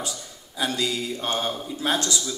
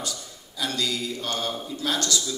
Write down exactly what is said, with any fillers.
and the uh, it matches with